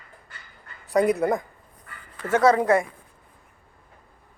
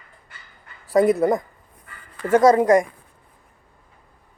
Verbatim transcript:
सांगितलं ना. त्याचं कारण काय?